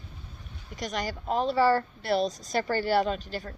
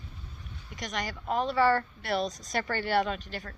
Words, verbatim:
because I have all of our bills separated out onto different